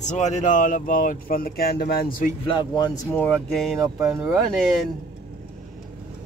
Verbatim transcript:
That's what it's all about from the Candyman Sweet vlog once more again, up and running.